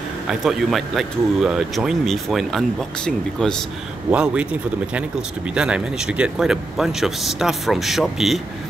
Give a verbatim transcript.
I thought you might like to uh, join me for an unboxing, because while waiting for the mechanicals to be done, I managed to get quite a bunch of stuff from Shopee.